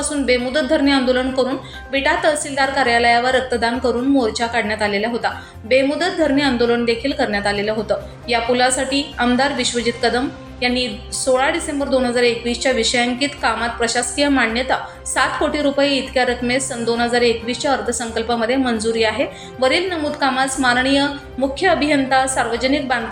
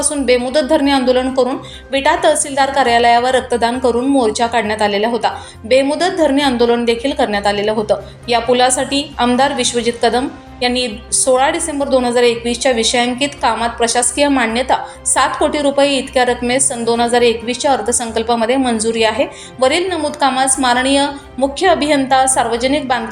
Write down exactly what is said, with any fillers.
पासून बेमुदत धरणे आंदोलन करून विटा तहसीलदार कार्यालयावर रक्तदान करून मोर्चा काढण्यात आलेला होता। बेमुदत धरणे आंदोलन देखील करण्यात आलेलं होतं। या पुलासाठी आमदार विश्वजित कदम यांनी सोळा डिसेंबर दोन हजार एकवीसच्या विषयांकित कामात प्रशासकीय मान्यता सात कोटी रुपये इतक्या रकमेस सन दोन हजार एकवीसच्या अर्थसंकल्पामध्ये मंजुरी आहे। वरील नमूद कामास माननीय मुख्य अभियंता सार्वजनिक बांधकाम